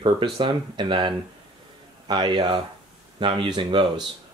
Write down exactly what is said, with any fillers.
repurpose them, and then I uh, now I'm using those.